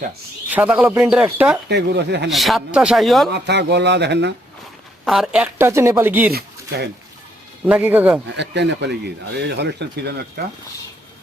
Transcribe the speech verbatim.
সাদা কালো প্রিন্টের একটা গরু আছে, সাতটা শাহিওয়াল, মাথা গলা দেখেন না, আর একটা হচ্ছে নেপালি গির দেখেন নাকি কাকা, একটা নেপালি গির, আর এই হলস্টাইন ফ্রিজিয়ান একটা।